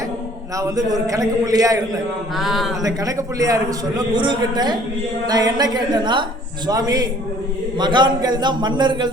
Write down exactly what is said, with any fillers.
நான் வந்து ஒரு கணக்கு புள்ளியாக இருந்தேன். அந்த கணக்கு புள்ளியாக இருக்க சொல்ல குரு கிட்ட நான் என்ன கேட்டேன்னா, சுவாமி மகான்கள் தான் மன்னர்கள்